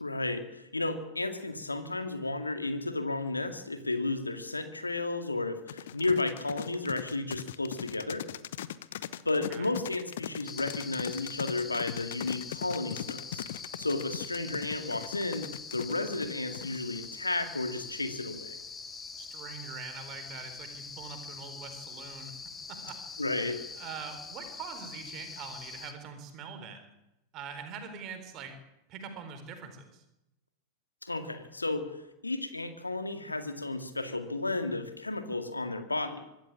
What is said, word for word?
Right. You know, ants can sometimes wander into the wrong nest if they lose their scent trails or if nearby colonies are actually just close together. But most ant species recognize each other by their unique colony smells. So if a stranger ant walks in, the resident ants usually attack or just chase it away. Stranger ant, I like that. It's like he's pulling up to an old west saloon. Right. Uh, what causes each ant colony to have its own smell then? Uh, and how do the ants like pick up on those differences? Okay, so each ant colony has its own special blend of chemicals on their body.